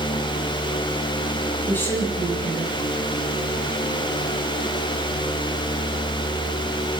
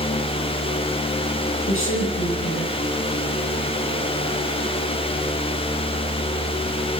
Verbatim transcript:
You shouldn't be here.